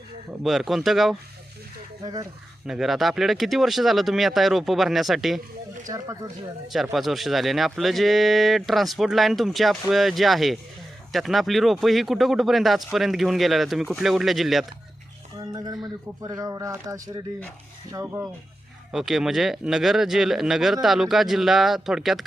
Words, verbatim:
बरं, कोणतं गाव? नगर. नगर. आता आपल्याकडे किती वर्ष झालं तुम्ही आता रोपं भरण्यासाठी? चार पाच वर्ष झाले. चार पाच वर्ष झाले. आणि आपलं जे ट्रान्सपोर्ट लाईन तुमची आप जे आहे त्यातनं आपली रोपं ही कुठं कुठंपर्यंत आजपर्यंत घेऊन गेलेला तुम्ही? कुठल्या कुठल्या जिल्ह्यात? नगरमध्ये कोपरगाव, राहता, शिर्डी, शाहूगाव. ओके, म्हणजे नगर जिल नगर तालुका जिल्हा थोडक्यात